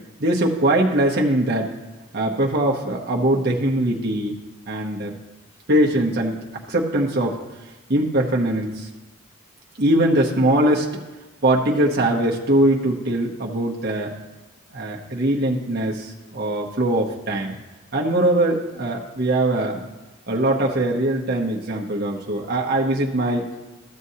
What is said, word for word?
There is a quiet lesson in that, uh, of, uh, about the humility and uh, patience and acceptance of impermanence. Even the smallest particles have a story to tell about the uh, relentless or flow of time. And moreover, uh, we have a, a lot of a real time example also. I, I visit my